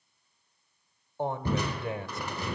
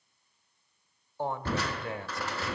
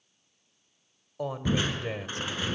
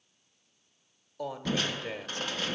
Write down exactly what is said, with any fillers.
on your desk.